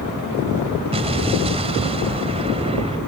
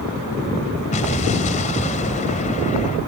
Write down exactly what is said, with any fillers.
(no speech)